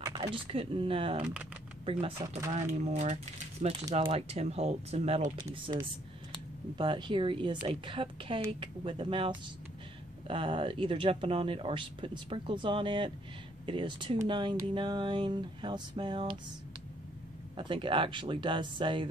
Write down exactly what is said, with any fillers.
I just couldn't um, bring myself to buy anymore, as much as I like Tim Holtz and metal pieces. But here is a cupcake with a mouse uh, either jumping on it or putting sprinkles on it. It is two ninety-nine, House Mouse. I think it actually does say